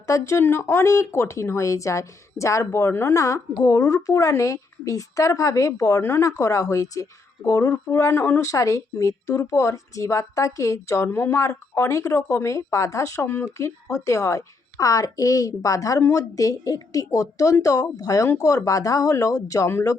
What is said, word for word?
তার জন্য অনেক কঠিন হয়ে যায়, যার বর্ণনা গরুড় পুরাণে বিস্তারভাবে বর্ণনা করা হয়েছে। গরুড় পুরাণ অনুসারে মৃত্যুর পর জীবাত্মাকে জন্মমার্গ অনেক রকমের বাধার সম্মুখীন হতে হয়, আর এই বাধার মধ্যে একটি অত্যন্ত ভয়ঙ্কর বাধা হলো যমলোক